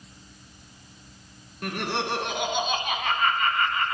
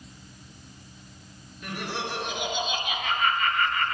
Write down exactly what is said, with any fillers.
(no speech)